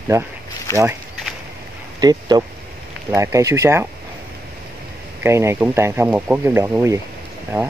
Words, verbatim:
Đó, rồi tiếp tục là cây số sáu. Cây này cũng tàn không một cốt dấu đọt nha quý vị. Đó,